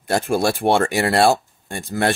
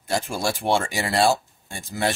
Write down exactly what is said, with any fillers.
That's what lets water in and out, and it's measured.